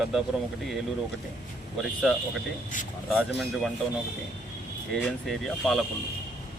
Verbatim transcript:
పెద్దాపురం ఒకటి, ఏలూరు ఒకటి, ఒరిస్సా ఒకటి, రాజమండ్రి వన్ టౌన్ ఒకటి, ఏజెన్సీ ఏరియా పాలకొల్లు.